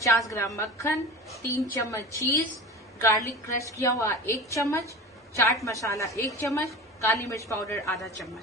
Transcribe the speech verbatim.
पचास ग्राम मक्खन, तीन चम्मच चीज, गार्लिक क्रश किया हुआ एक चम्मच, चाट मसाला एक चम्मच, काली मिर्च पाउडर आधा चम्मच।